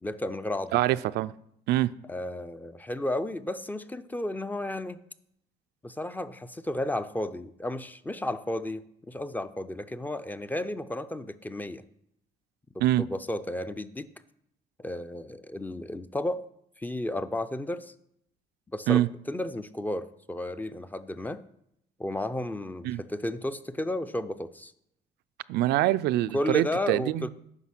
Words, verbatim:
اللي بتبقى من غير اه عظم. عارفها طبعا. امم. آه حلو قوي، بس مشكلته ان هو يعني بصراحة حسيته غالي على الفاضي، او مش مش على الفاضي، مش قصدي على الفاضي، لكن هو يعني غالي مقارنة بالكمية. ب- امم. ببساطة يعني بيديك آه ال- الطبق فيه أربعة تندرز، بس امم. التندرز مش كبار، صغيرين إلى حد ما، ومعاهم حتتين توست كده وشوية بطاطس. ما انا عارف ال- كل طريقة ده التقديم.